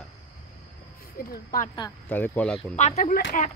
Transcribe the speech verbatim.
এটা পাটা তাহলে কলা কোনটা? পাতাগুলো এক